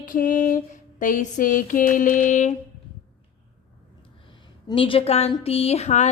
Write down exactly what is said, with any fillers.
तैसे केले. निजकांती हा